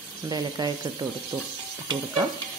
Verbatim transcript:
ഏലക്കായൊക്കെ ഇട്ട് കൊടുത്തു ഇട്ട് കൊടുക്കാം.